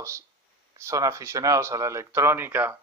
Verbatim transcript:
son aficionados a la electrónica